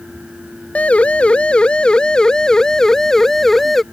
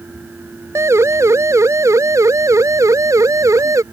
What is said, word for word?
(no speech)